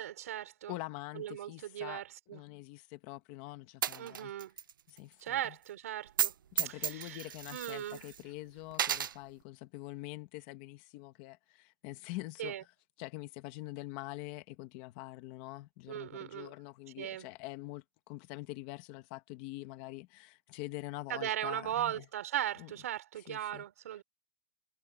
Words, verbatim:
Eh, certo, O quello è l'amante molto fissa diverso. non esiste proprio, no, non ce la fai mai. Mh-mh. Sei fuori. Certo, certo. ceh, perché lì vuol dire che è una scelta Mh. che hai preso, che lo fai consapevolmente, sai benissimo che nel senso, Sì. ceh che mi stai facendo del male e continui a farlo, no, Mh, giorno per mh, mh. giorno, quindi Sì. ceh è mol completamente diverso dal fatto di magari cedere una Cadere una volta, eh. volta, certo, Mh, certo, sì, sì. chiaro, sono